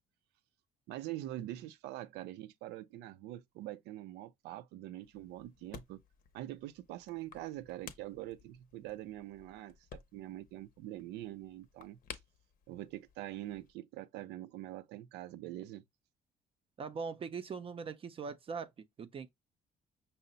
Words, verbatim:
Mas, Ângelo, deixa eu te falar, cara. A gente parou aqui na rua, ficou batendo um maior papo durante um bom tempo. Mas depois tu passa lá em casa, cara, que agora eu tenho que cuidar da minha mãe lá. Tu sabe que minha mãe tem um probleminha, né? Então eu vou ter que estar indo aqui pra estar vendo como ela tá em casa, beleza? Tá bom, peguei seu número aqui, seu WhatsApp. Eu tenho.